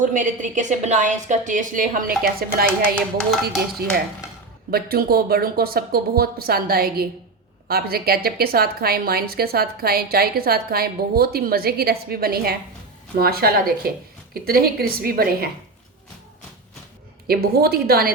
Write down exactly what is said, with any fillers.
और मेरे तरीके से बनाएं, इसका टेस्ट ले हमने कैसे बनाई है। ये बहुत ही टेस्टी है, बच्चों को बड़ों को सबको बहुत पसंद आएगी। आप इसे केचप के साथ खाएं, माइनस के साथ खाएं, चाय के साथ खाएं। बहुत ही मज़े की रेसिपी बनी है माशाल्लाह। देखिए कितने ही क्रिस्पी बने हैं। ये बहुत ही दाने